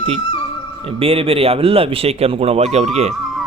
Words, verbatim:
ಬೇರೆ ಬೇರೆ ಯಾವೆಲ್ಲ ವಿಷಯಕ್ಕೆ ಅನುಗುಣವಾಗಿ ಅವರಿಗೆ